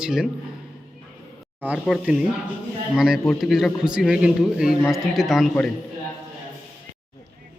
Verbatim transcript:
ছিলেন। তারপর তিনি মানে পর্তুগিজরা খুশি হয়ে কিন্তু এই মাস্তুলটি দান করেন।